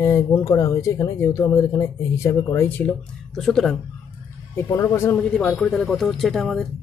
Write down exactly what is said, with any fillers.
গুণ করা হয়েছে এখানে, যেহেতু আমাদের এখানে হিসাবে করাই ছিল। তো সুতরাং এই পনেরো পার্সেন্ট আমরা যদি বার করি তাহলে কত হচ্ছে এটা আমাদের